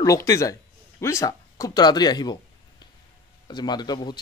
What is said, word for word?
লগতে যায় বুজিছা খুব তাড়াতাড়ি আহিব আজি মা দেউতা বহুত